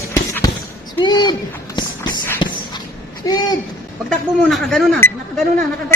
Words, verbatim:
Speed! Speed! Pagtakbo mo, nakagano na. Nakagano na, nakagano.